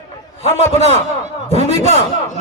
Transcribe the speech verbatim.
हम अपना भूमिका